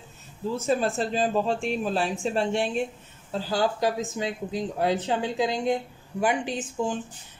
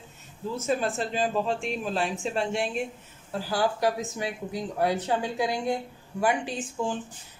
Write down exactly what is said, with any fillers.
दूध से मसल जो है बहुत ही मुलायम से बन जाएंगे। और हाफ कप इसमें कुकिंग ऑयल शामिल करेंगे। One teaspoon